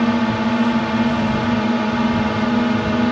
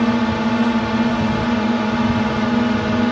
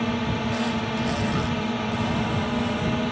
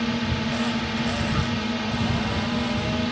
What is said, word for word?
(no speech)